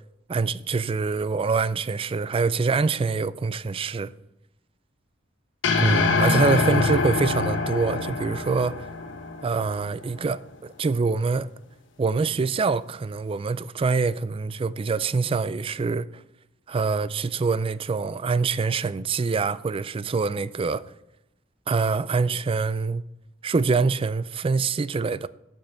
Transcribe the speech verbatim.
安全就是网络安全师，还有其实安全也有工程师，嗯，而且它的分支会非常的多，就比如说，呃，一个就比如我们我们学校可能我们专业可能就比较倾向于是，呃，去做那种安全审计呀，或者是做那个呃安全数据安全分析之类的。